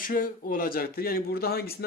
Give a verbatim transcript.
şu olacaktır. Yani burada hangisinden